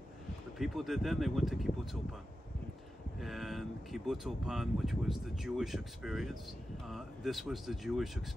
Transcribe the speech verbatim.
The people did then, they went to Kibbutz Ulpan. And Kibbutz Ulpan, which was the Jewish experience, uh, this was the Jewish experience.